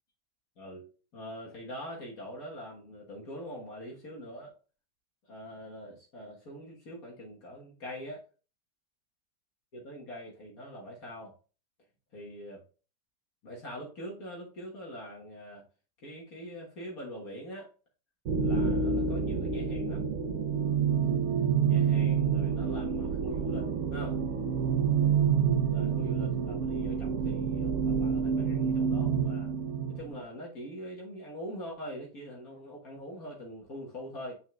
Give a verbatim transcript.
Ừ. Ờ, thì đó thì chỗ đó là tượng Chúa đúng không, mà đi chút xíu nữa ờ, ờ, xuống chút xíu khoảng chừng cỡ cây á, chưa tới một cây thì nó là bãi sau. Thì ờ, bãi sau lúc trước á, lúc trước á là à, cái cái phía bên bờ biển á là nó có nhiều cái nhà hàng lắm, nhà hàng rồi nó làm khu du lịch đúng không, là khu du lịch là mình đi vô trong thì bà, bà có thể bạn ăn ở trong đó, hoặc là nói chung là nó chỉ giống như ăn uống thôi, nó chia thành ăn, ăn uống thôi, từng khu khu thôi.